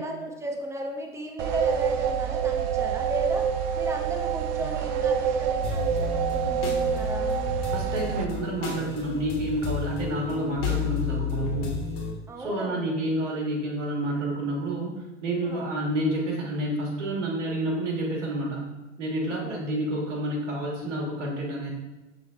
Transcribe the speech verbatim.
ఎలా చూస్ చేసుకున్నారు? మీ team leader ఎవరైతే ఉన్నారో తను ఇచ్చారా లేదా మీరు అందరూ కూర్చొని ఫస్ట్ అయితే మేము అందరం మాట్లాడుకున్నాం. నీకేం కావాలి అంటే నార్మల్గా మాట్లాడుకున్నాం సార్ గ్రూపు. సో అన్న నీకేం కావాలి నీకేం కావాలని మాట్లాడుకున్నప్పుడు నేను నేను చెప్పేసాను. నేను ఫస్ట్ నన్ను అడిగినప్పుడు నేను చెప్పేసాను అనమాట. నేను ఇట్లా దీనికి ఒక మనకి కావాల్సిన ఒక కంటెంట్ అనేది